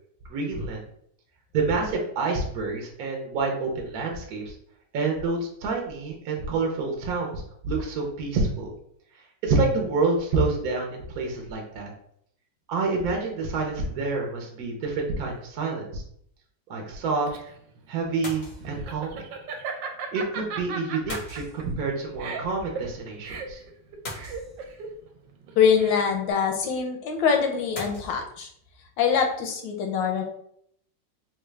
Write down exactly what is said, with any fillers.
Greenland, the massive icebergs and wide open landscapes, and those tiny and colorful towns look so peaceful. It's like the world slows down in places like that. I imagine the silence there must be different kind of silence, like soft, heavy, and calming. It would be a unique trip compared to more common destinations. Greenland uh, seemed incredibly untouched. I love to see the northern